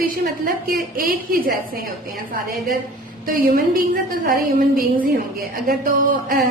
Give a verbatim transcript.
मतलब कि एक ही जैसे होते हैं सारे, अगर तो ह्यूमन बींग्स है तो सारे ह्यूमन बींग्स ही होंगे, अगर तो